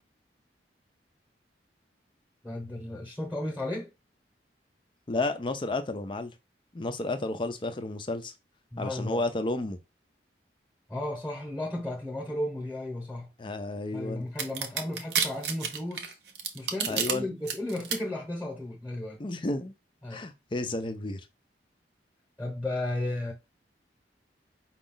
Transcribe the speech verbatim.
بعد ال- الشرطة قبضت عليه. لا، ناصر قتله يا معلم. ناصر قتله خالص في اخر المسلسل، لا علشان هو والله. قتل امه. اه صح، اللقطة بتاعت لما قتل أمه دي، أيوه صح. أيوه ايوه. لما كان لما اتقابلوا في حتة كان عايز منه فلوس. مش أنت بتقول لي ايوه. بتقول لي بفتكر الأحداث على طول، أيوه أيوه. أيوه. اسال يا كبير. طب آه،